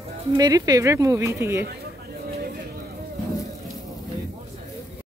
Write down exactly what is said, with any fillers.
मेरी favourite movie थी ये।